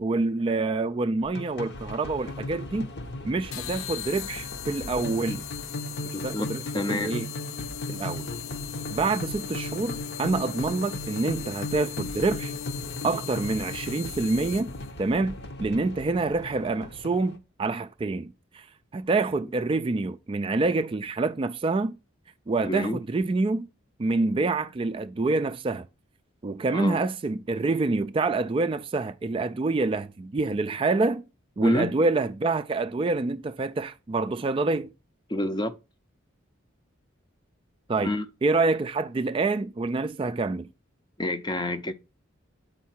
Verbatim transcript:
وال- والميه والكهرباء والحاجات دي مش هتاخد ربح في الاول، مش هتاخد ربح في تمام الايه في الاول. بعد ست شهور انا اضمن لك ان انت هتاخد ربح اكتر من عشرين في المية. تمام، لان انت هنا الربح هيبقى مقسوم على حاجتين، هتاخد الريفينيو من علاجك للحالات نفسها، تمام وهتاخد ريفينيو من بيعك للادويه نفسها، وكمان اه هقسم الريفينيو بتاع الادويه نفسها، الادويه اللي هتديها للحاله امم والادويه اللي هتبيعها كادويه، لان انت فاتح برضه صيدليه. بالظبط. طيب امم ايه رايك لحد الان؟ ولا انا لسه هكمل؟ ك... ك...